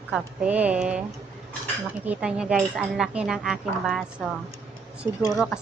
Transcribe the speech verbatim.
kape. Makikita nyo guys, ang laki ng aking baso. Siguro kasi